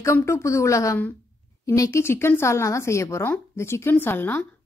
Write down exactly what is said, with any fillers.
Welcome to புது உலகம். இன்னைக்கு சிக்கன் சால்னா தான் செய்ய போறோம். இந்த சிக்கன் சால்னா